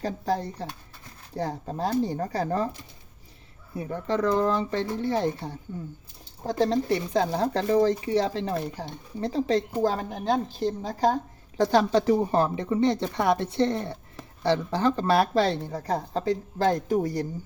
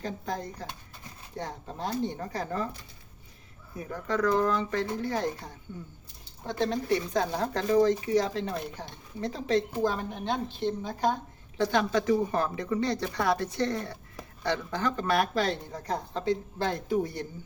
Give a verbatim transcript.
กันไปค่ะจ้ะประมาณนี้เนาะค่ะเนาะนี่เราก็รองไปเรื่อยๆค่ะอืมพอแต่มันติ่มสั่นแล้วก็โรยเกลือไปหน่อยค่ะไม่ต้องไปกลัวมันนั่นเค็มนะคะเราทำปลาทูหอมเดี๋ยวคุณแม่จะพาไปแช่เอ่อปลาเท่ากับมาร์กไว้นี่แหละค่ะเอาไปไว้ตู้เย็น